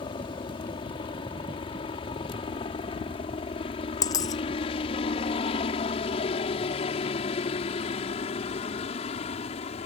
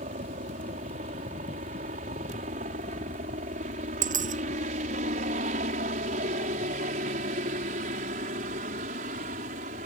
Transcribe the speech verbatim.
(no speech)